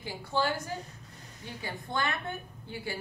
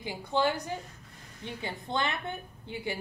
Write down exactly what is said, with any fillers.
You can close it, you can flap it, you can